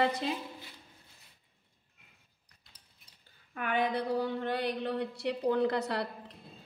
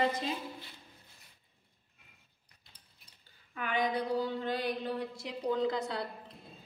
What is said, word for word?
আছে। আর দেখো বন্ধুরা, এগুলো হচ্ছে পনকা শাক।